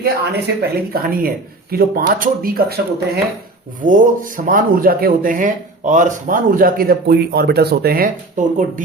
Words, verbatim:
के आने से पहले की कहानी है कि जो पांचों डी कक्षक होते हैं वो समान ऊर्जा के होते हैं और समान ऊर्जा के जब कोई ऑर्बिटल्स होते हैं तो उनको डी